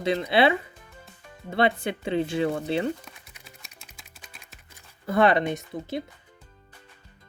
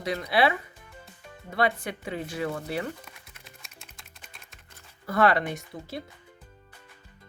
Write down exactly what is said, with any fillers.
один ар, двадцять три джі один. Гарний стукіт.